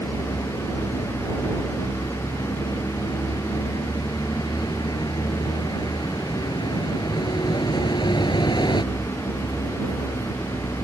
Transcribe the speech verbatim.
(no speech)